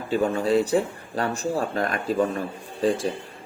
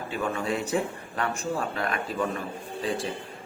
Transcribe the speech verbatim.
আটটি বর্ণ হয়েছে, লামসহ আপনার আটটি বর্ণ হয়েছে।